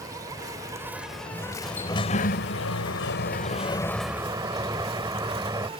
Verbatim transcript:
(no speech)